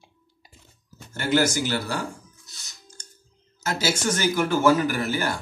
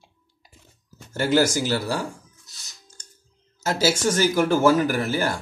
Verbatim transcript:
Regular singular தான். At X is equal to ஒன்றுன்றோம் இல்லையா,